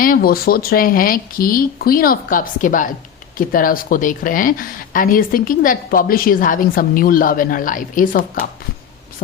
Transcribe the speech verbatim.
वो सोच रहे हैं कि क्वीन ऑफ कप्स के बाद की तरह उसको देख रहे हैं, and he is thinking that probably she is having some new love in her life. S of cup.